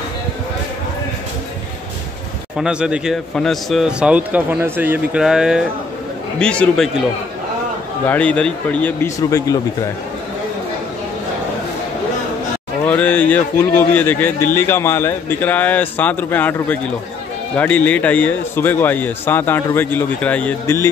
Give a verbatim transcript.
फनस है, देखिए फनस साउथ का फनस है, ये बिक रहा है बीस रुपए किलो। गाड़ी इधर ही पड़ी है, बीस रुपए किलो बिक रहा है। और ये फूल गोभी है, देखिए दिल्ली का माल है, बिक रहा है सात रुपये आठ रुपये किलो। गाड़ी लेट आई है, सुबह को आई है, सात आठ रुपये किलो बिक रहा है ये दिल्ली